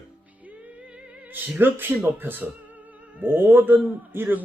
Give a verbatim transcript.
지극히 높여서 모든 이름